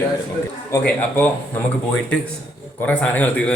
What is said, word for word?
okay, അപ്പോൾ നമുക്ക് പോയിട്ട് കുറേ സാധനങ്ങൾ